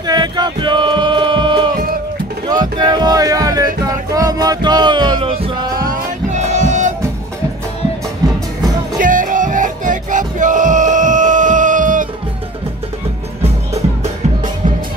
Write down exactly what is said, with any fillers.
Campeón, yo te voy a alentar como todos los años. Quiero verte campeón.